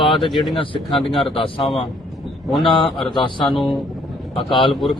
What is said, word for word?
ਬਾਅਦ ਜਿਹੜੀਆਂ ਸਿੱਖਾਂ ਦੀਆਂ ਅਰਦਾਸਾਂ ਵਾ ਉਹਨਾਂ ਅਰਦਾਸਾਂ ਨੂੰ ਅਕਾਲ ਪੁਰਖ